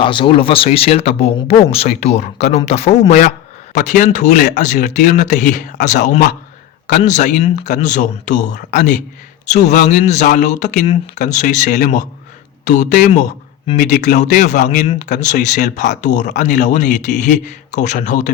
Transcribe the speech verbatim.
azo lova soisel ta bong bong soitur kanom ta fo maya pathian thu le azir tir na te hi aza oma kan za in kan zom tur ani chu wangin zalo takin kan soisel mo tu te mo midik lo te wangin kan soisel pha tur ani lo ni ti hi ko than ho